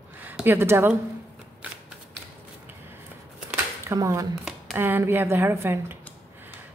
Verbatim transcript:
We have the Devil. Come on. And we have the Hierophant.